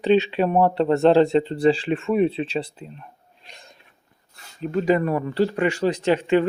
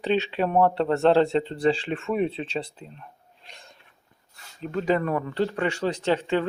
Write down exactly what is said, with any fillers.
трішки матове. Зараз я тут зашліфую цю частину. І буде норм. Тут прийшлось тягти